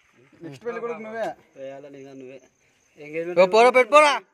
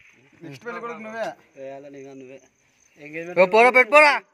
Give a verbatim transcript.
next పెళ్లి కొడుకు నువ్వే వేయాల నీగా నువ్వే ఎంగేజ్మెంట్ పోరా పెట్టుకోరా